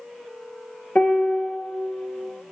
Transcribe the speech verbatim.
(no speech)